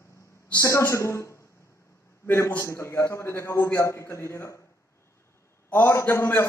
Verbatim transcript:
Second schedule मेरे मुंह से निकल गया था, मैंने देखा वो भी आप टिक कर लीजिएगा। और जब हमें